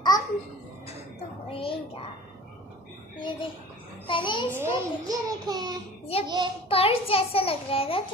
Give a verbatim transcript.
अब तो होएगा। ये देख, पहले इसको ये देखें, ये पर्स जैसा लग रहा है ना।